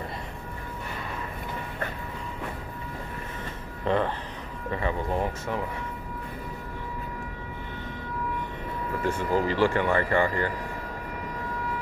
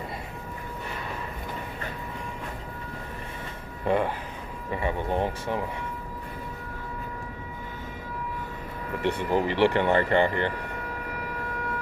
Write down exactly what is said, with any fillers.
Uh, gonna have a long summer. But this is what we looking like out here.